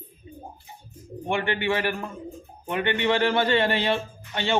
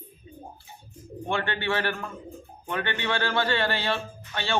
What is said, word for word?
voltage ડિવાઈડરમાં voltage ડિવાઈડરમાં જઈ અને અહીંયા અહીંયા